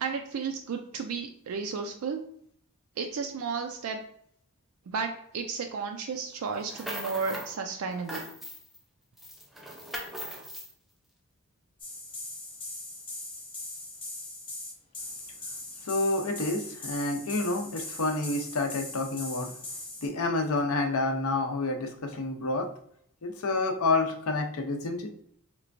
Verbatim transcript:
and it feels good to be resourceful. It's a small step, but it's a conscious choice to be more sustainable. So it is, and you know, it's funny we started talking about the Amazon and uh, now we are discussing broth. It's uh, all connected, isn't it?